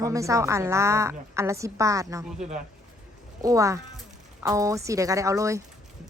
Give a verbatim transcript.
เพราะไม่เศร้าอันละอันละสิบบาทเนาะอ้วเอาสีใดก็ได้เอาเลย